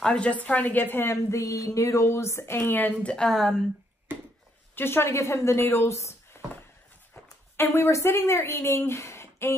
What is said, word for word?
I was just trying to give him the noodles and um, just trying to give him the noodles. And we were sitting there eating,